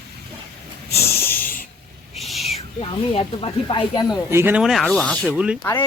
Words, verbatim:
আমি এত পাখি পাই কেন? এখানে মনে আরো আছে বলি। আরে